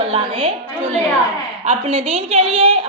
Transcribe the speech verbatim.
अल्लाह ने चुन लिया अपने दीन के लिए।